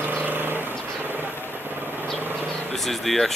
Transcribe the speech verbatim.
This is the extra